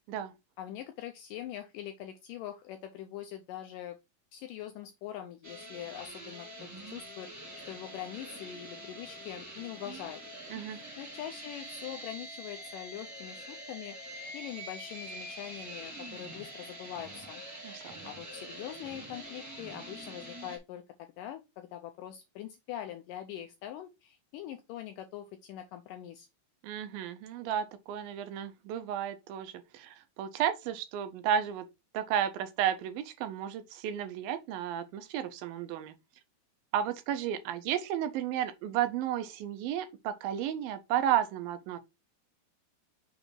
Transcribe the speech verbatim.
Да. А в некоторых семьях или коллективах это приводит даже к серьезным спорам, если особенно кто-то чувствует, что его границы или привычки не уважают. Мгм. Но чаще все ограничивается легкими шутками или небольшими замечаниями, которые быстро забываются. Ясно. А вот серьезные конфликты обычно возникают только тогда, когда вопрос принципиален для обеих сторон, и никто не готов идти на компромисс. Мгм. Ну да, такое, наверное, бывает тоже. Получается, что даже вот такая простая привычка может сильно влиять на атмосферу в самом доме. А вот скажи, а если, например, в одной семье поколения по-разному относятся